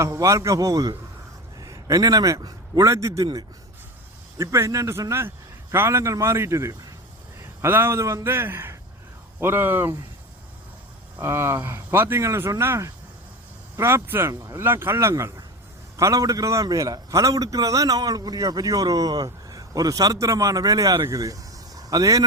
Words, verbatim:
வாழ்க்கை போகுது. என்னென்னமே உழைத்து தின்னு. இப்போ என்னென்னு சொன்னால் காலங்கள் மாறிட்டுது. அதாவது வந்து ஒரு பார்த்தீங்கன்னு சொன்னால் கிராப்ஷன் எல்லாம் கள்ளங்கள், களவெடுக்கிறதான் வேலை. களவெடுக்கிறதான் அவங்களுக்குரிய பெரிய ஒரு ஒரு சரித்திரமான வேலையாக இருக்குது. அது ஏன்னு